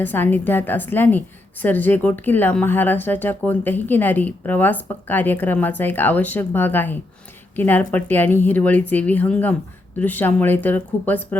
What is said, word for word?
सानिध्यात असल्याने सर्जेकोट किल्ला महाराष्ट्राच्या कोणत्याही किनारी प्रवास कार्यक्रमाचा एक आवश्यक भाग आहे. किनारपट्टी आणि हिरवळीचे विहंगम दृश्यामुळे तर खूपच प्र